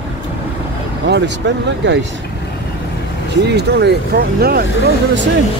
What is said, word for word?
Ah, they're spinning it, guys. Jeez, don't let it caught in that. They're all the same.